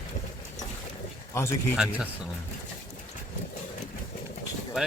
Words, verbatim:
아, 저 게이지. 안 찼어.